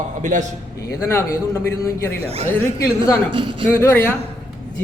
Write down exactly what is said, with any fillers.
അഭിലാഷ് ഏതനാ ഏതുണ്ടെന്നിരുന്നു എനിക്കറിയില്ല. ഇത് കിളുന്ന സാധനം ഇത് പറയാ